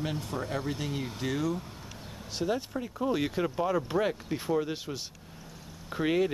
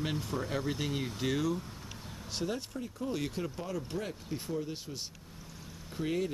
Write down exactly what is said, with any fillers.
for everything you do. So that's pretty cool. You could have bought a brick before this was created.